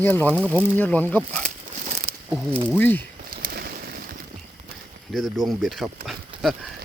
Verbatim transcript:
เนี่ยหลอนครับผมเนี่ยหลอนครับโอ้โหเดี๋ยวจะดวงเบ็ดครับ